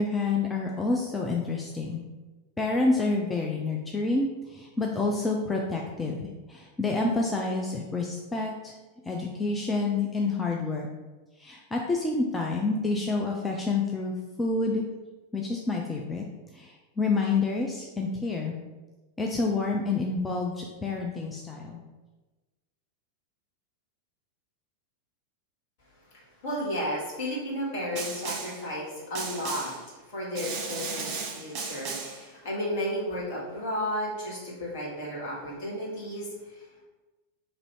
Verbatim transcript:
other hand, are also interesting. Parents are very nurturing, but also protective. They emphasize respect, education, and hard work. At the same time, they show affection through food, which is my favorite, reminders, and care. It's a warm and involved parenting style. Well, yes, Filipino parents sacrifice a lot for their children's future. I mean, many work abroad just to provide better opportunities.